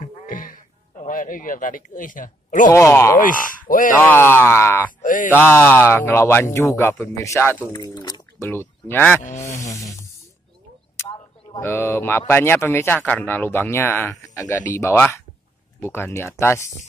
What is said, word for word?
Tadi oh, nah, nah, ngelawan juga pemirsa tuh belutnya. Uh, maafannya pemirsa karena lubangnya agak di bawah, bukan di atas.